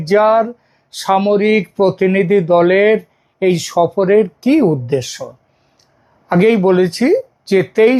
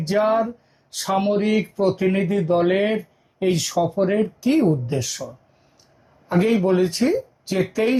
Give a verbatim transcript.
যার সামরিক প্রতিনিধি দলের এই সফরের কি উদ্দেশ্য? আগেই বলেছি যে তেইশ